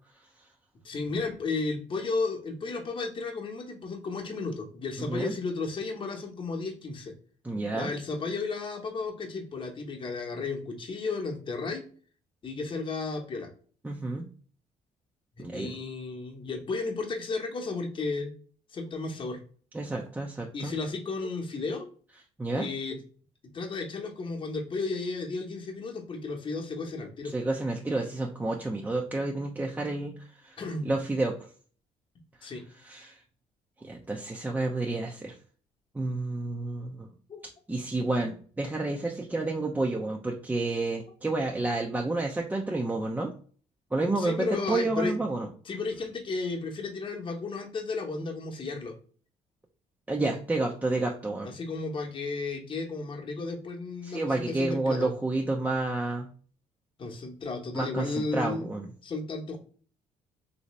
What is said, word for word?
Sí, mira, el, el pollo, el pollo y las papas de tierra con el mismo tiempo son como ocho minutos. Y el zapallo, ¿Ya? si lo trocéis en verdad, son como diez quince. Ya, el ¿Ya? zapallo y la papa, vos cachai, por la típica de agarrar un cuchillo, lo enterráis y que salga piola. Ujú. Y ahí. Y, y el pollo no importa que sea recosa porque suelta más sabor. Exacto, Y si exacto. lo hacís con fideo, ¿Ya? y trata de echarlos como cuando el pollo ya lleve diez o quince minutos porque los fideos se cuecen al tiro. Se cocen al tiro, así son como ocho minutos, creo que tenéis que dejar el, los fideos. Sí. Ya, entonces esa weá podría hacer. Mm, y si, weón, deja revisar si es que no tengo pollo, weón, porque, ¿qué weá? La- el vacuno es exactamente lo mismo, pues, ¿no? Con lo mismo, pero Sí, en vez del pero hay, pollo pero con el hay- vacuno. sí, pero hay gente que prefiere tirar el vacuno antes de la onda, como sellarlo. Ah, ya, te capto, te capto, weón. Así como para que quede como más rico después en la Sí, para que presentación quede del como con los plato. juguitos más, Concentrado, total, más concentrados, igual weón. son tantos.